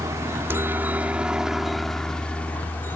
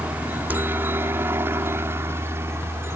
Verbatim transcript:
(no speech)